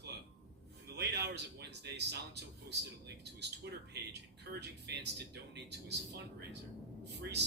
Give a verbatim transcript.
club. In the late hours of Wednesday, Silent Hill posted a link to his Twitter page encouraging fans to donate to his fundraiser, Free